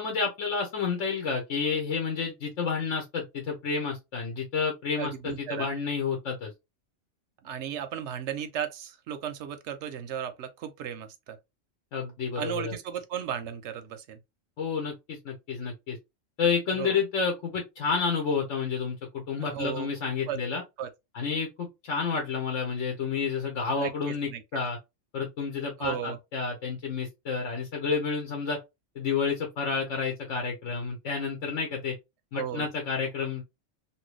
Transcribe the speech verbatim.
मध्ये आपल्याला असं म्हणता येईल का, की हे म्हणजे जिथं भांडणं असतात, तिथं प्रेम असतं आणि जिथं प्रेम असतं, अगदी तिथं खरं. भांडणंही होतातच. आणि आपण भांडणही त्याच लोकांसोबत करतो ज्यांच्यावर आपलं खूप प्रेम असतं. अगदी बरोबर, अनोळखीसोबत अगदी. कोण भांडण करत बसेल? हो, नक्कीच, नक्कीच, नक्कीच. तर हो. एकंदरीत अ, खूपच छान अनुभव होता म्हणजे तुमच्या हो, कुटुंबातला तुम्ही खूपच, सांगितलेला खूपच. आणि खूप छान वाटलं मला म्हणजे तुम्ही जसं गावाकडून नक्कीच, निघता, नक्कीच. परत तुमच्या त्या पाच हो, आत्या, त्यांचे मिस्टर आणि सगळे मिळून समजा ते दिवाळीचा फराळ करायचा कार्यक्रम, त्यानंतर नाही का ते हो. मटणाचा कार्यक्रम